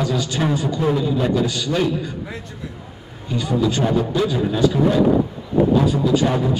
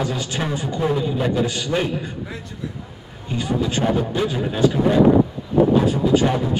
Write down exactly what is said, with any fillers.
His terms for calling you like that a slave. He's from the tribe of Benjamin, that's correct. I'm from the tribe of